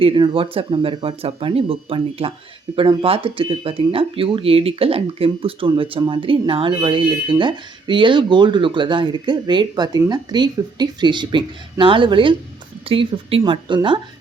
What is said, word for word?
என்னோடய வாட்ஸ்அப் நம்பருக்கு வாட்ஸ்அப் பண்ணி புக் பண்ணிக்கலாம். இப்போ நம்ம பார்த்துட்ருக்கிறது பார்த்திங்கன்னா பியூர் ஏடிக்கல் அண்ட் கெம்பு ஸ்டோன் வச்ச மாதிரி நாலு வளையல் இருக்குங்க. ரியல் கோல்டு லுக்கில் தான் இருக்குது. ரேட் பார்த்திங்கன்னா த்ரீ ஃபிஃப்டி ஃப்ரீ ஷிப்பிங். நாலு வளையல் த்ரீ ஃபிஃப்டி மட்டும்தான்.